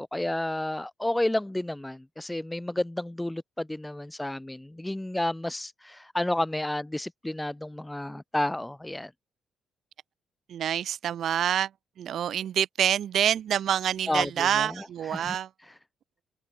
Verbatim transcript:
Kaya okey lang din naman kasi may magandang dulot pa din naman sa'min. Naging, ah, mas ano kami, ah, disiplinadong mga tao, ayan. Nice naman. Oh, independent na mga Oh, 'di ba? nilalang, wow.